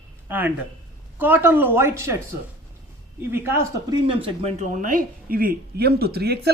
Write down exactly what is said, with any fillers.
And కాటన్లో white shirts ఇవి కాస్త ప్రీమియం సెగ్మెంట్లో ఉన్నాయి. ఇవి ఎం టు త్రీ ఎక్స్ఎల్